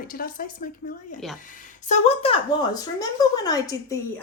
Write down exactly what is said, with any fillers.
Did I say Smoky Mallow? Yeah. Yeah. So what that was, remember when I did the